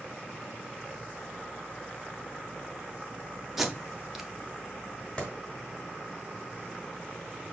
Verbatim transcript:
(no speech)